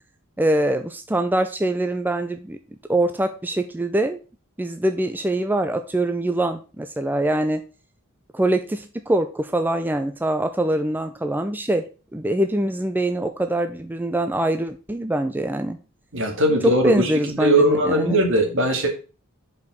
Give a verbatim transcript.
Ee, bu standart şeylerin bence bir- ortak bir şekilde bizde bir şeyi var. Atıyorum yılan mesela, yani kolektif bir korku falan, yani ta atalarından kalan bir şey. Hepimizin beyni o kadar birbirinden ayrı değil bence yani. Ya tabii Çok doğru bu benzeriz şekilde bence de yani. yorumlanabilir de ben şey